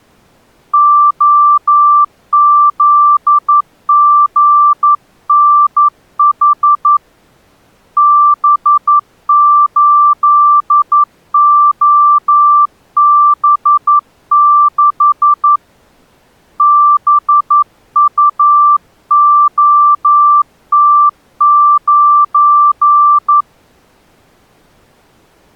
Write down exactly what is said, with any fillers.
(no speech)